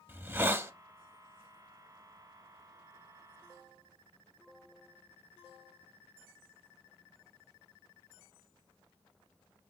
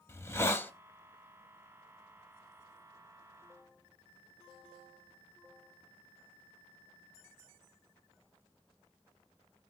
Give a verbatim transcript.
(no speech)